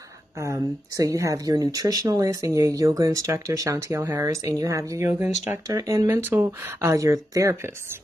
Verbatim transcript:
Um, so you have your nutritionalist and your yoga instructor, Chantel Harris, and you have your yoga instructor and mental, uh, your therapist.